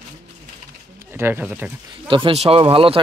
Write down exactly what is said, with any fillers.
এটা এক হাজার টাকা। তো ফ্রেন্ডস সবাই ভালো থাকবেন।